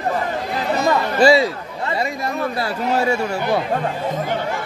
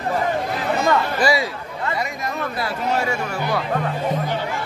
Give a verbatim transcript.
ஏய் இறங்கி சும்மா இருக்க